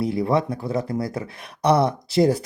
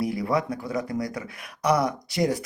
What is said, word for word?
милливатт на квадратный метр, а через